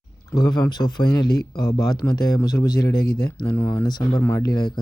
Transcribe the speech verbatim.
Okay fam, so finally Baat ಮತ್ತು ಮೊಸರು ಬಜ್ಜಿ ರೆಡಿಯಾಗಿದೆ. ನಾನು ಅನ್ನ ಸಾಂಬಾರು ಮಾಡಲಿಲ್ಲ, ಯಾಕಂದರೆ